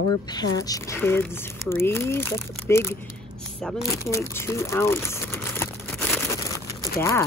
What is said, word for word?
Sour Patch Kids Freeze. That's a big seven point two ounce bag.